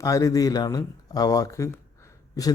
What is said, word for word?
ആ രീതിയിലാണ് ആ വാക്ക്